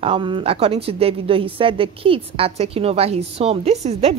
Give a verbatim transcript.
Um, according to Davido, he said the kids are taking over his home. This is Davido.